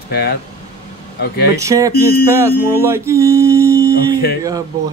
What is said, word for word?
Path. Okay. My champion's path, more like E. Okay. Yeah, boy.